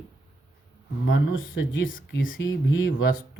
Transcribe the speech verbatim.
मनुष्य जिस किसी भी वस्तु